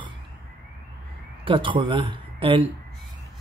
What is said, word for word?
quatre-vingts L